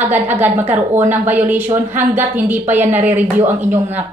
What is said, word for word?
agad-agad magkaroon ng violation hanggat hindi pa yan nare-review ang inyong